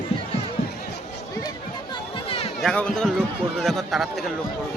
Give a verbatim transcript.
দেখো বন্ধুরা লোক পড়বে, দেখো তারার থেকে লোক পড়বে।